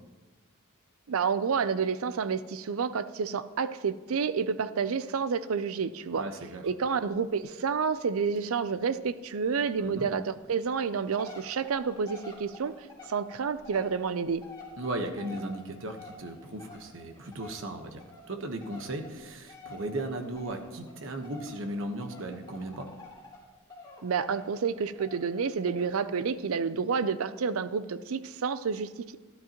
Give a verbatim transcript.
Bah, en gros, un adolescent s'investit souvent quand il se sent accepté et peut partager sans être jugé, tu vois. Ouais, c'est clair. Et quand un groupe est sain, c'est des échanges respectueux, des Mmh. modérateurs présents et une ambiance où chacun peut poser ses questions sans crainte qui va vraiment l'aider. Ouais, il y a quand même des indicateurs qui te prouvent que c'est plutôt sain, on va dire. Toi, tu as des conseils pour aider un ado à quitter un groupe si jamais l'ambiance, bah, elle lui convient pas? Bah, un conseil que je peux te donner, c'est de lui rappeler qu'il a le droit de partir d'un groupe toxique sans se justifier.